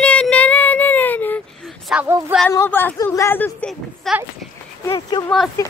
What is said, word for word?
Salve o velho, o vaso, o secos, sai. E aqui o moço.